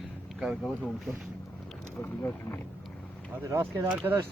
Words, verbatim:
Kargalı olmuş. Hadi rastgele arkadaşlar.